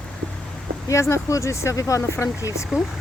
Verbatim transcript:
Я знаходжуся в Івано-Франківську.